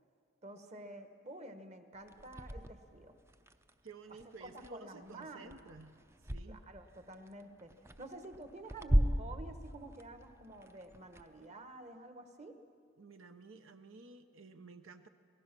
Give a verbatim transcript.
Entonces, uy, a mí me encanta el tejido. Qué bonito, y es que uno se concentra. Sí. Claro, totalmente. No sé si tú tienes algún hobby así como que hagas como de manualidades, algo así. Mira, a mí, a mí eh, me encanta